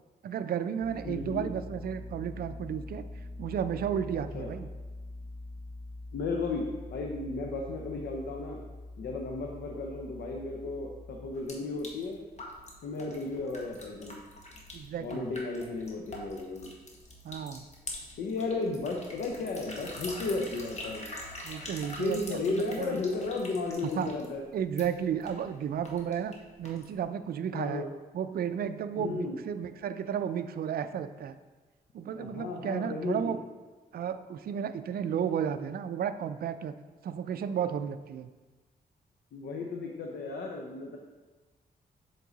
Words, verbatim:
अगर गर्मी में मैंने एक दो बार ही बस वैसे पब्लिक ट्रांसपोर्ट यूज किया, मुझे हमेशा उल्टी आती है भाई। मेरे को भी भाई, मैं बस में कभी चलता हूँ ना, ज़्यादा लंबा सफर कर लूँ तो भाई मेरे को सफोकेशन भी होती है, तो मैं भी लगा जाता है। एग्जैक्टली हाँ, ये यार बस पता क्या है, बस हिलती रहती है। एग्जैक्टली, अब दिमाग घूम रहा है ना, मेन चीज़ आपने कुछ भी खाया है वो पेट में एकदम वो मिक्स मिक्सर की तरह वो मिक्स हो रहा है, ऐसा लगता है। ऊपर से मतलब क्या है ना, थोड़ा वो आ, उसी में ना इतने लोग हो जाते हैं ना, वो बड़ा कॉम्पैक्ट है, सफोकेशन बहुत होने लगती है। वही तो दिक्कत है यार।